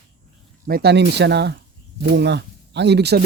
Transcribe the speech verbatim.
may tanim siya na bunga. Ang ibig sabihin